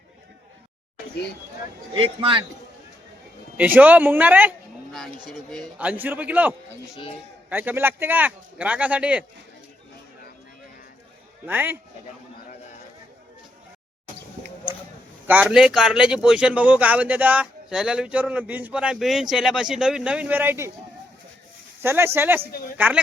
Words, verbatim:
एक मान यशो मुंगना रे ऐंशी रुपये ऐंशी रुपये किलो ऐंशी काय कमी लागते का ग्राहकासाठी नाही कारले कारल्याची पोझिशन बघू काय म्हणते दा शैल्याला विचारून बीन्स पण आहे बीन्स शैल्यापाशी नवीन नवीन व्हेरायटी शैलेश शैलेश कारले